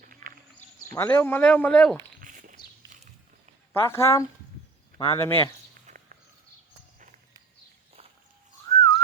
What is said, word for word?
มาเร็วมาเร็วมาเร็วปลาคามมาเลยแม่